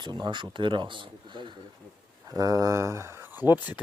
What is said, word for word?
цю нашу терасу. Е, хлопці